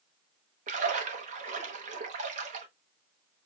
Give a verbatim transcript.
(no speech)